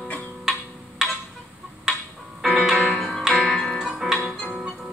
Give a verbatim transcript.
(no speech)